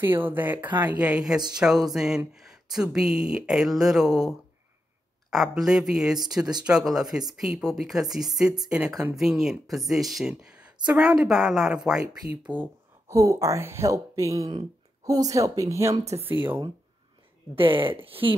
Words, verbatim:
feel that Kanye has chosen to be a little oblivious to the struggle of his people because he sits in a convenient position surrounded by a lot of white people who are helping, who's helping him to feel that he